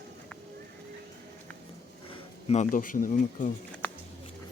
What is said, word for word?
На, довше не вимикав.